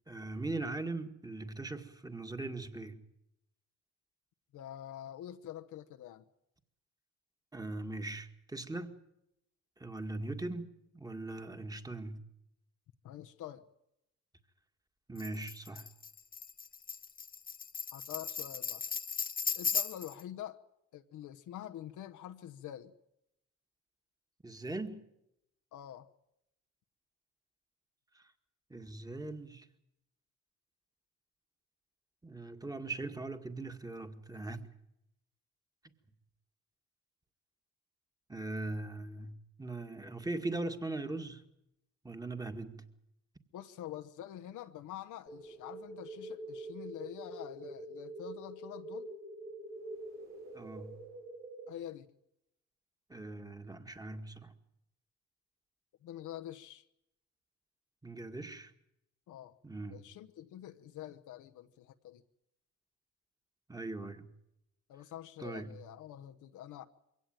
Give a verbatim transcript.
آه مين العالم اللي اكتشف النظرية النسبية؟ ده قول اختيارات كده كده يعني. آه ماشي، تسلا ولا نيوتن ولا أينشتاين؟ اينشتاين. ماشي صح. هسألك سؤال بقى. إيه الدولة الوحيدة اللي اسمها بينتهي بحرف الزال؟ الزال. اه. الزال. آه طبعا مش هينفع أقولك اديني اختيارات آه لا- هو في في دولة اسمها نيروز ولا أنا بهبد؟ بص، هو الزال هنا بمعنى الش- عارف انت الشيش الشين اللي هي اللي اللي فيها ثلاث شرط دول. اه. هي دي. آه، لا مش عارف بصراحة. بنغلاديش. بنجلاديش. اه. مم. الشين بتتنطق زال تقريبا في الحتة دي. أيوه أيوه. بس انا مش طيب. يعني اه هي بتت- انا